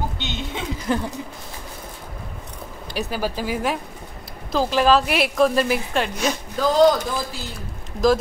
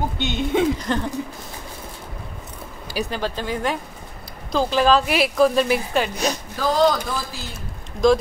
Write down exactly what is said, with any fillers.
इसने बदतमीज ने थूक लगा के एक को अंदर मिक्स कर दिया। दो दो तीन दो